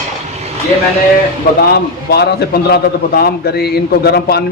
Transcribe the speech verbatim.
ये मैंने बादाम बारह से पंद्रह तक बादाम करे, इनको गर्म पानी